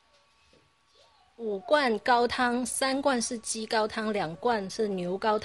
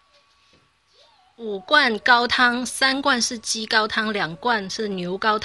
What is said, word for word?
五罐高汤，三罐是鸡高汤，两罐是牛高汤。